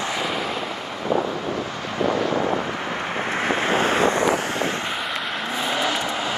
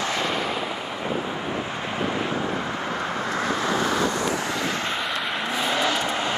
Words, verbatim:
(no speech)